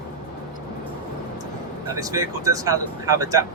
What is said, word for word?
Now this vehicle does have, have adaptive